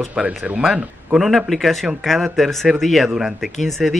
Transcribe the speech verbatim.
para el ser humano. Con una aplicación cada tercer día durante quince días,